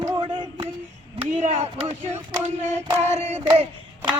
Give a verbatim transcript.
ਮੁੜ ਜੀ ਵੀਰਾ ਖੁਸ਼ ਪੁੰਨ ਕਰ ਦੇ